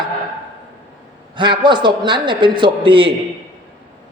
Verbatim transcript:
หากว่าศพนั้นเนี่ยเป็นศพดี